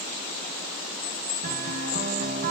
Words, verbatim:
(no speech)